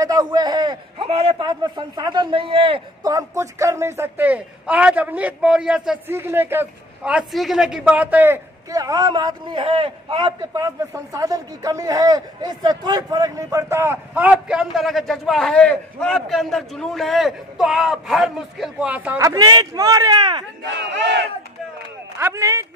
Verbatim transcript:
पैदा हुए हैं, हमारे पास में संसाधन नहीं है तो हम कुछ कर नहीं सकते। आज अवनीत मौर्य से सीखने का आज सीखने की बात है कि आम आदमी है, आपके पास में संसाधन की कमी है, इससे कोई फर्क नहीं पड़ता। आपके अंदर अगर जज्बा है, आपके अंदर जुनून है तो आप हर मुश्किल को आसान। अवनीत मौर्य, अवनीत